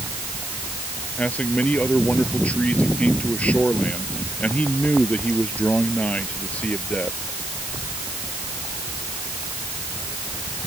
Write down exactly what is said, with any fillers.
passing many other wonderful trees, he came to a shoreland, and he knew that he was drawing nigh to the Sea of Death.